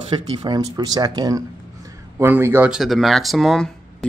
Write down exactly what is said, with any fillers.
fifty frames per second. When we go to the maximum,